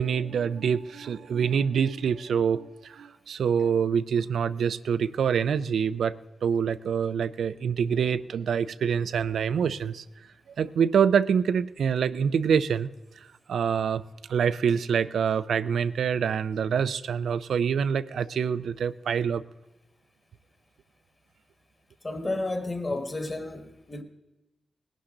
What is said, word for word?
need uh, deep we need deep sleep, so so which is not just to recover energy but to like uh, like uh, integrate the experience and the emotions. Like without that integrate uh, like integration, uh, life feels like uh, fragmented, and the rest and also even like achieved the pile up. Sometimes I think obsession with